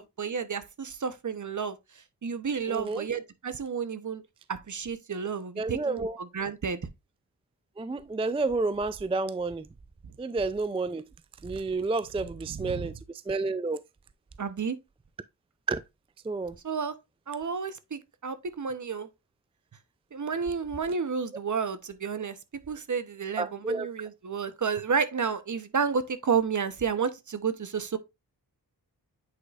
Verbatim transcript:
but yeah, they are still suffering in love. You'll be in love, but Mm-hmm. yet the person won't even appreciate your love, will be There's no taking it even, for granted. mm-hmm. There's no even romance without money. If there's no money, the love self will be smelling, to be smelling love. Abby. So So uh, I will always pick I'll pick money oh. Money money rules the world, to be honest. People say it is a lie, but money rules the world. Because right now, if Dangote call me and say I want you to go to so so